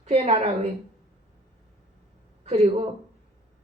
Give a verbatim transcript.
괴나라의 그리고